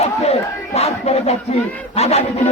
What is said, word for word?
কাজ করে যাচ্ছি আগামী দিনে